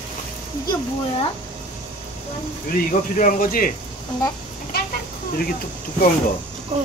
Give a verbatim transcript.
이게 뭐야? 유리 이거 필요한 거지? 네. 이렇게 두, 두꺼운 거.